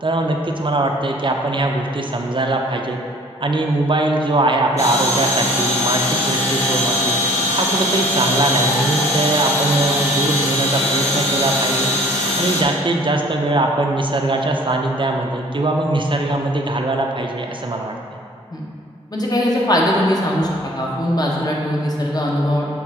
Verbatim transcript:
तर नक्कीच मला वाटतंय, की आपण ह्या गोष्टी समजायला पाहिजेत आणि मोबाईल जो आहे आपल्या आरोग्यासाठी, मानसिक दृष्टिकोनातून हा कुठेतरी चांगला नाही. म्हणून ते आपण अ, दूर ठेवण्याचा प्रयत्न केला पाहिजे आणि जास्तीत जास्त वेळ आपण निसर्गाच्या सानिध्यामध्ये किंवा मग निसर्गामध्ये घालवायला पाहिजे, असं मला वाटतंय. हं. म्हणजे काही याचे फायदे तुम्ही सांगू शकता का? फोन बाजूला ठेवून निसर्ग अनुभव